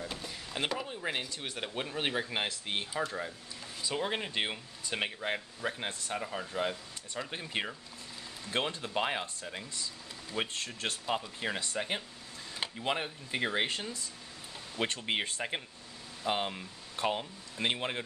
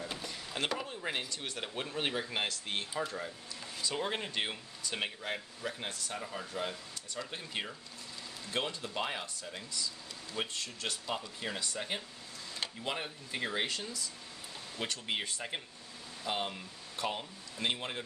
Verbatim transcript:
And the problem we ran into is that it wouldn't really recognize the hard drive. So what we're going to do to make it recognize the SATA hard drive is start the computer, go into the BIOS settings, which should just pop up here in a second. You want to go to configurations, which will be your second um, column, and then you want to go to